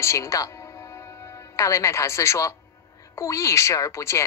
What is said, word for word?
行的。大卫麦塔斯说，故意视而不见。